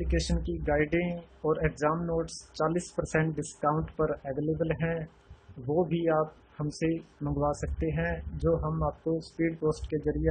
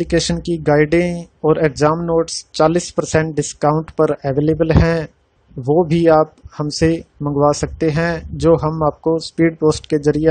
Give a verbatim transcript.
education की गाइडें और exam notes चालीस परसेंट डिस्काउंट पर अवेलेबल हैं, वो भी आप हमसे मंगवा सकते हैं, जो हम आपको स्पीड पोस्ट के ज़रिए